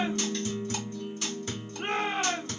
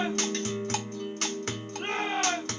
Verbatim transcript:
(no speech)